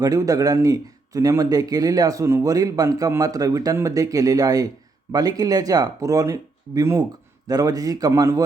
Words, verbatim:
घडीव दगडांनी चुन्यामध्ये केलेले असून वरील बांधकाम मात्र विटांमध्ये केलेले आहे. बालेकिल्ल्याच्या पूर्वाभिमुख दरवाजाची कमान व